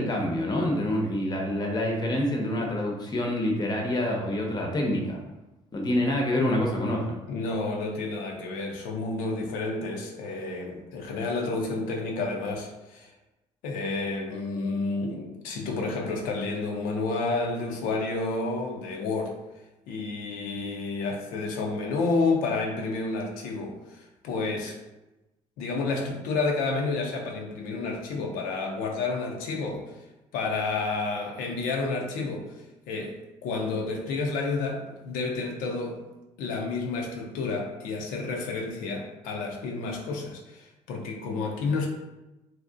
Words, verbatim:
el cambio, ¿no? Entre un, y la, la, la diferencia entre una traducción literaria y otra técnica. No tiene nada que ver una cosa con otra. No, no tiene nada que ver, son mundos diferentes. Eh, en general, la traducción técnica, además, eh, mm, si tú, por ejemplo, estás leyendo un manual de usuario de Word y accedes a un menú para imprimir un archivo, pues digamos la estructura de cada menú, ya sea para imprimir un archivo, para guardar un archivo, para enviar un archivo, eh, cuando despliegas la ayuda debe tener todo la misma estructura y hacer referencia a las mismas cosas, porque como aquí nos